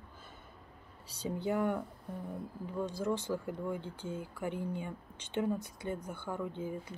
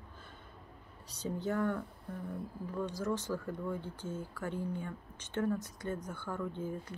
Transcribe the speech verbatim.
Семья, двое взрослых и двое детей. Карине четырнадцать лет, Захару девять лет.